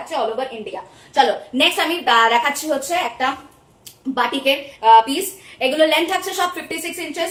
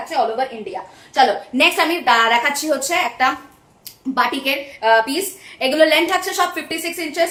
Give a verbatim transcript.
আছে all over India. চলো next আমি দেখাচ্ছি হচ্ছে একটা বাটিকের পিস। এগুলো লেন্থ থাকছে সব ফিফটি সিক্স ইঞ্চেস,